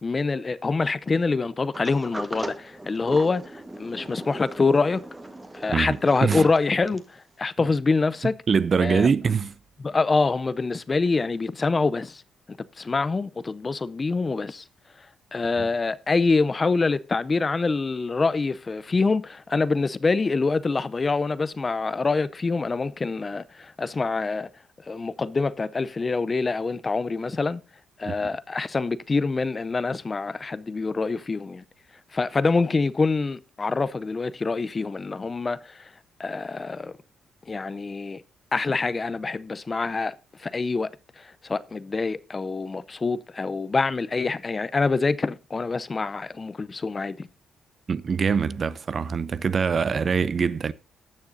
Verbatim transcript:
من ال... هما الحاجتين اللي بينطبق عليهم الموضوع ده، اللي هو مش مسموح لك تقول رأيك، آه، مم. حتى لو هتقول رأي حلو احتفظ بيه لنفسك. للدرجة آه، دي؟ ب- اه هم بالنسبة لي يعني بيتسمعوا بس، انت بتسمعهم وتتبسط بيهم وبس. آه، اي محاولة للتعبير عن الرأي ف- فيهم، انا بالنسبة لي الوقت اللي هضيعه وانا بسمع رأيك فيهم، انا ممكن آه، اسمع آه، مقدمة بتاعت الف ليلة وليلة او انت عمري مثلا، آه، احسن بكتير من ان انا اسمع حد بيقول رأيه فيهم يعني. ف- فده ممكن يكون عرفك دلوقتي رأيي فيهم، ان هم آه، يعني احلى حاجة انا بحب اسمعها في اي وقت، سواء متضايق او مبسوط او بعمل اي حاجة. يعني انا بذاكر وانا بسمع ام كلثوم عادي. جامد ده بصراحة، انت كده رايق جدا.